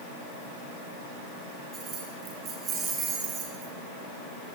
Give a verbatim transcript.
(no speech)